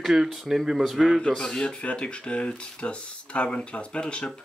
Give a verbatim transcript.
entwickelt, nennen wie man es will. Repariert, das fertiggestellt, das Tyrant Class Battleship.